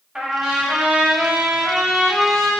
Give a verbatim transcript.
(no speech)